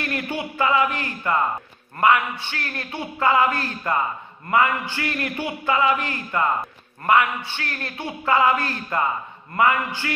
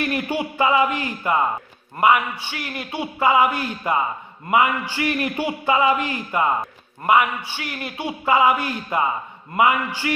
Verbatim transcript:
Mancini tutta la vita, Mancini tutta la vita, Mancini tutta la vita, Mancini tutta la vita, Mancini